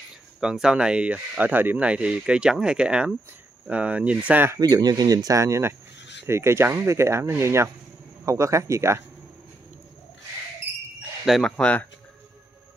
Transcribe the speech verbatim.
Còn sau này ở thời điểm này thì cây trắng hay cây ám uh, nhìn xa, ví dụ như cây nhìn xa như thế này thì cây trắng với cây ám nó như nhau, không có khác gì cả. Đây mặt hoa